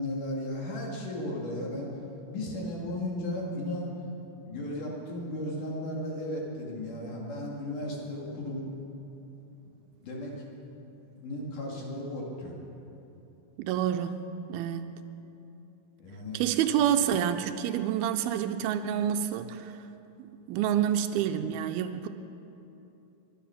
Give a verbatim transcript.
ya her şey orada ya. Ben bir sene boyunca inan göz yaptığım gözlemlerle evet dedim ya. Yani ben üniversitede okudum demek'nin karşılığı ODTÜ. Doğru, evet. Yani, keşke çoğalsa yani. Türkiye'de bundan sadece bir tane olması, bunu anlamış değilim yani. Yapı